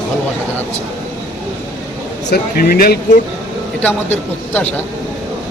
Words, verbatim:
ভালোবাসা জানাচ্ছি। Sir, criminal code এটা আমাদের প্রত্যাশা